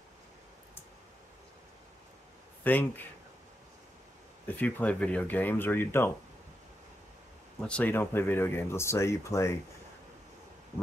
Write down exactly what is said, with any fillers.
Think if you play video games or you don't. Let's say you don't play video games. Let's say you play